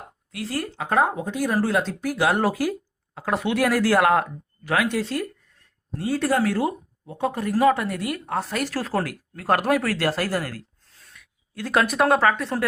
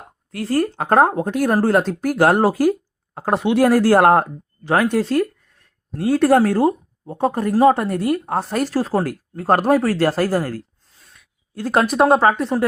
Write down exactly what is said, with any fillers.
తీసి అక్కడ ఒకటి రెండు ఇలా తిప్పి గాల్లోకి అక్కడ సూది అనేది అలా జాయిన్ చేసి నీట్గా మీరు ఒక్కొక్క రింగ్ నాట్ అనేది ఆ సైజ్ చూసుకోండి, మీకు అర్థమైపోయింది ఆ సైజ్ అనేది. ఇది ఖచ్చితంగా ప్రాక్టీస్ ఉంటే